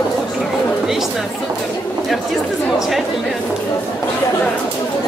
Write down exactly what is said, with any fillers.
Отлично, супер. Артисты замечательные.